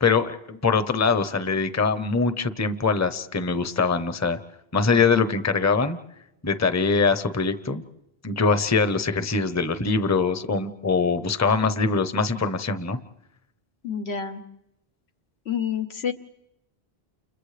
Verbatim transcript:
Pero eh, por otro lado, o sea, le dedicaba mucho tiempo a las que me gustaban, o sea, más allá de lo que encargaban de tareas o proyecto, yo hacía los ejercicios de los libros o, o buscaba más libros, más información, ¿no? Ya. Mm, sí.